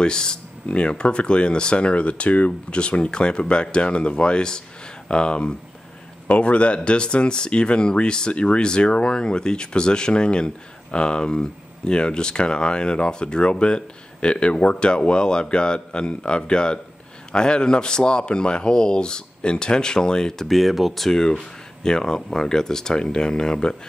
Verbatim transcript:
you know, perfectly in the center of the tube just when you clamp it back down in the vise. Um, over that distance, even re-zeroing with each positioning and um, you know, just kind of eyeing it off the drill bit, it, it worked out well. I've got an, I've got I had enough slop in my holes intentionally to be able to, you know, oh, I've got this tightened down now, but